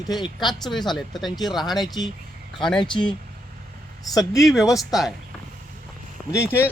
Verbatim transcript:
इथे एकाच वेळेस आलेत तर त्यांची राहण्याची खाण्याची सगळी व्यवस्था आहे. म्हणजे इथे